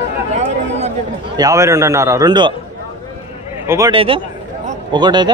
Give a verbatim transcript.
యాభై రెండు అన్నారా? రెండు ఒకటి అయితే ఒకటి అయితే